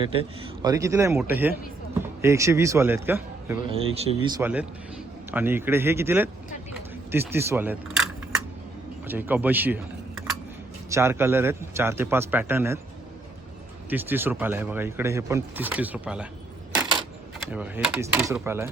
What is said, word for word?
अरे कितीला आहे मोठे हे हे एकशे वीस वाले आहेत का? हे बघा हे एकशे वीस वाले आहेत आणि इकडे हे कितीला आहेत? तीस तीस वाले आहेत. अच्छा एक कबशी आहे. चार कलर आहेत, चार ते पाच पॅटर्न आहेत. तीस तीस रुपयाला आहे बघा. इकडे हे पण तीस तीस रुपयाला आहे. हे बघा हे तीस तीस रुपयाला आहे.